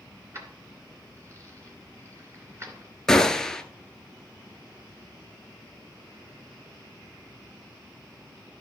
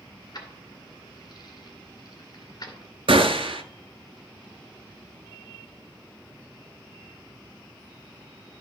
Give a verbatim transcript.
(no speech)